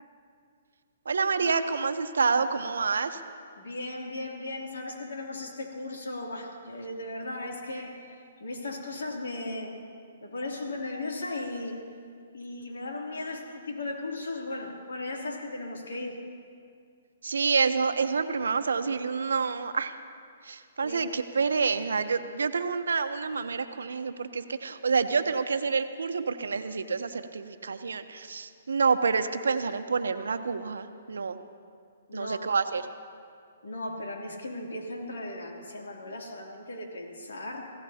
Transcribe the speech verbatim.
Hola María, ¿cómo has estado? ¿Cómo vas? Bien, bien, bien. Sabes que tenemos este curso. Buah, eh, de verdad, es que a mí estas cosas me, me ponen súper nerviosa y, y me dan un miedo este tipo de cursos. Bueno, bueno, ya sabes que tenemos que ir. Sí, eso, eso de primeros auxilios, no. Ay, parce, qué Eh, pereza. Yo, yo tengo una, una mamera con eso, porque es que, o sea, yo tengo que hacer el curso porque necesito esa certificación. No, pero es que pensar en poner una aguja, no, no sé qué va a hacer. no, no, pero a mí es que me empieza a entrar la ansia, Manuela, solamente de pensar.